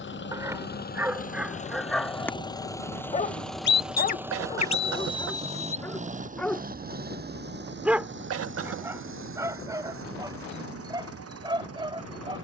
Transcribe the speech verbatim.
(no speech)